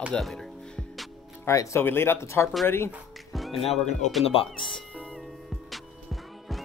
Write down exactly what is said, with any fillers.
I'll do that later. All right, so we laid out the tarp already, and now we're gonna open the box.